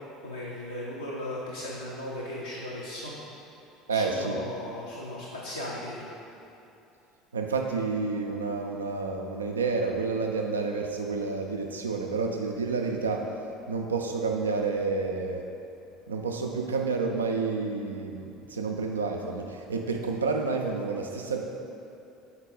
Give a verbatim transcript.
come il quello da trentasette nove che esce adesso, Eh sì. sono sono spaziali. Ma infatti una, una- un'idea era quella là di andare verso quella direzione, però ti devo dire la verità, non posso cambiare, non posso più cambiare ormai se non prendo iPhone. E per comprare un iPhone con la stessa